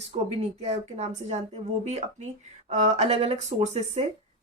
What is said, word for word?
जिसको भी नीति आयोग के नाम से जानते हैं, वो भी अपनी अलग अलग सोर्सेज से